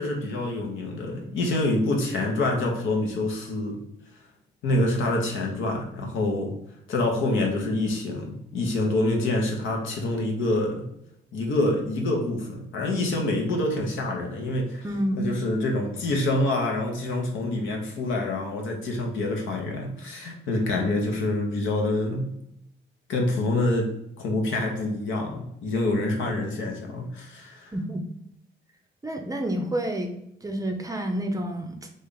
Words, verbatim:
是比较有名的。异形有一部前传叫《普罗米修斯》，那个是他的前传，然后再到后面就是异形，异形夺命剑是他其中的一个一个一个部分。反正异形每一部都挺吓人的，因为那就嗯是这种寄生啊，然后寄生从里面出来，然后再寄生别的船员，那感觉就是比较的跟普通的恐怖片还不一样，已经有人传人现象了。那那你会就是看那种